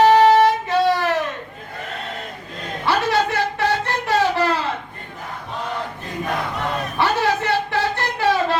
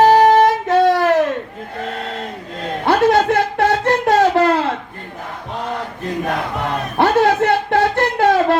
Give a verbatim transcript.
आदिवासी एकता जिंदाबाद, आदिवासी एकता जिंदाबाद।